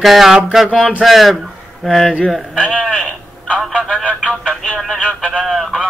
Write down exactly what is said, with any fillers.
क्या आपका कौन सा है? कौन सा जो